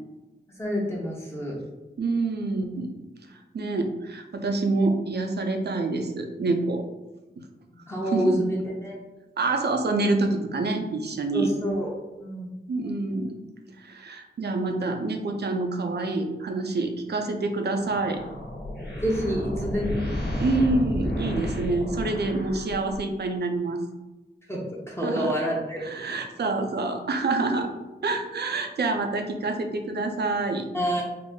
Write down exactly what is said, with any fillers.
されてます。うーん。ね、私も癒されたいです、猫。顔をうずめてね。ああ、そうそう、寝る時とかね、一緒に。そうそう、うん。うん。じゃあ、また猫ちゃんの可愛い話聞かせてください。ぜひ、いつでも。うーん、いいですね。それでもう幸せいっぱいになります。そうそう、顔が笑ってる。そうそう。じゃあ、また聞かせてください。はい。